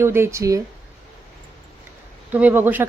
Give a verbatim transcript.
द्यायची आहे. तुम्ही बघू शकता